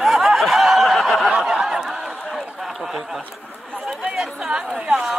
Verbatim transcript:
Okay.